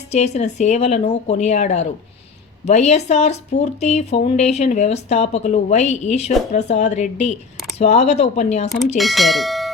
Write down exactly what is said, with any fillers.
చేసిన సేవలను కొనియాడారు. వైఎస్ఆర్ స్ఫూర్తి ఫౌండేషన్ వ్యవస్థాపకులు వై ఈశ్వర్ ప్రసాద్ రెడ్డి స్వాగత ఉపన్యాసం చేశారు.